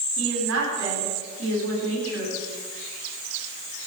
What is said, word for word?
He is not dead, he is with nature.